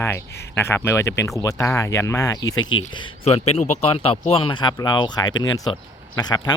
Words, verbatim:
ได้นะครับไม่ว่าจะเป็นคูโบต้ายันมาอิเซกิส่วนเป็นอุปกรณ์ต่อพ่วงนะครับเราขายเป็นเงินสดนะครับทั้ง